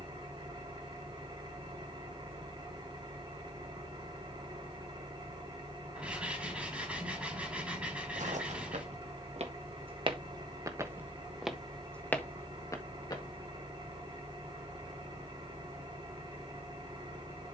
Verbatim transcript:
(no speech)